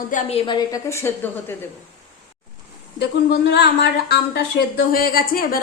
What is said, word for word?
মধ্যে আমি এবার এটাকে সেদ্ধ হতে দেব। দেখুন বন্ধুরা, আমার আমটা সেদ্ধ হয়ে গেছে। এবার